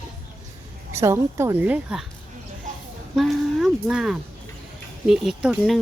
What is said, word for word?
สองต้นเลยค่ะงามงามมีอีกต้นหนึ่ง